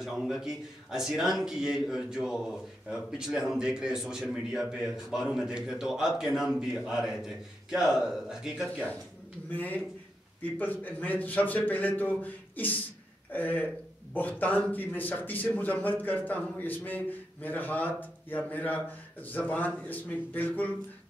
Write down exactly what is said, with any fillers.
चाहूँगा कि असीरान की ये जो पिछले हम देख रहे सोशल मीडिया पे अखबारों में देख रहे तो आपके नाम भी आ रहे थे, क्या हकीकत क्या है? मैं पीपल्स मैं सबसे पहले तो इस बहतान की मैं सख्ती से मजम्मत करता हूँ। इसमें मेरा हाथ या मेरा ज़बान इसमें बिल्कुल